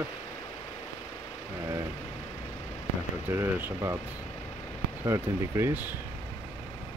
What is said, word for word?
Uh, temperature is about thirteen degrees.